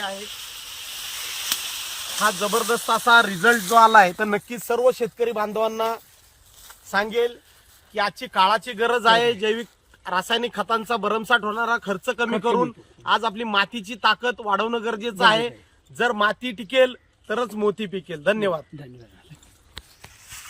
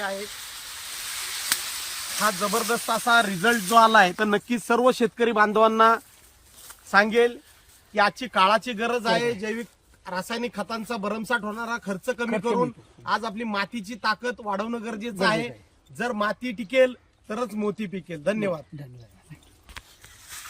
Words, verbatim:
आहे हा जबरदस्त असा रिझल्ट जो आलाय तर नक्कीच सर्व शेतकरी बांधवांना सांगेल की आजची काळाची गरज आहे. जैविक रासायनिक खतांचा भरमसाठ होणारा खर्च कमी करून आज आपली मातीची ताकद वाढवणं गरजेचं आहे. जर माती टिकेल तरच मोती पिकेल. धन्यवाद. धन्यवाद.